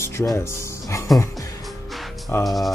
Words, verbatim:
stress. uh,